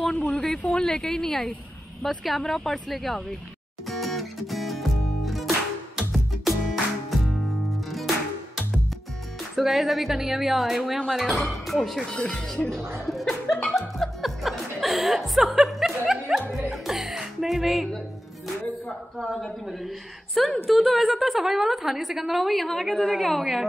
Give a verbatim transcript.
Phone भूल गई, phone लेके ही नहीं आई, बस कैमरा पर्स लेके आ गई। तो गाइस अभी कन्हैया भी आए हुए हैं हमारे यहाँ। ओह शिट शिट शिट नहीं नहीं सुन, तू तो वैसा था सफाई वाला था नहीं सिकंदरा में, यहाँ आके तुझे क्या हो गया?